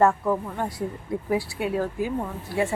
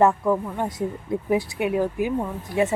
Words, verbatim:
दाखव म्हणून अशी रिक्वेस्ट केली होती, म्हणून तुझ्यासाठी